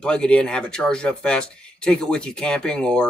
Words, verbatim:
plug it in, have it charged up fast, take it with you camping or